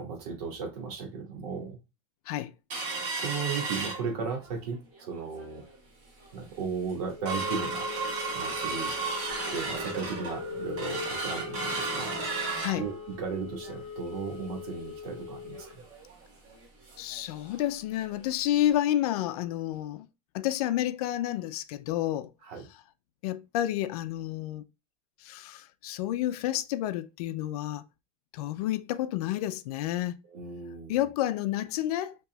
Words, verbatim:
まあ、ツイートおっしゃってましたけれども、はい。この時期、まあ、これから先、その、なんか大型大規模な祭り、世界的ないろいろあるんですが、はい。行かれるとしたら、どのお祭りに行きたいとかありますか？そうですね。私は今、あの、私アメリカなんですけど、はい。やっぱりあの、そういうフェスティバルっていうのは、当分行ったことないですね。うーん。よくあの夏ね